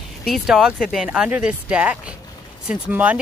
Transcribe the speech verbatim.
These dogs have been under this deck since Monday.